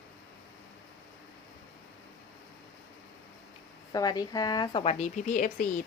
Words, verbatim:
สวัสดีค่ะสวัสดีพี่พี่ เอฟ ซี